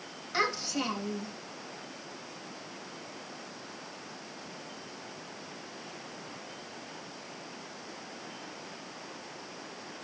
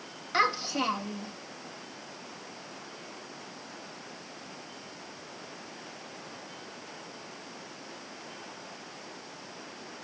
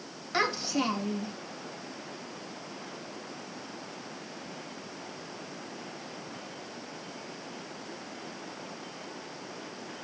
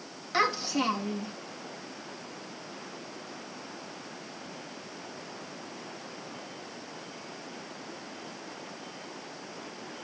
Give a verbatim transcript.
Ocell.